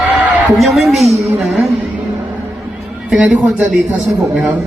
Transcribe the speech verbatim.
ผมยังไม่มีนะเป็นไงทุกคนจะรีทัชให้ผมไหมครับ